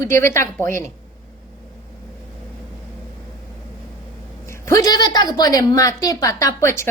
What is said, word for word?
David tak boy. Put David tak boy, Mate Pata Poch.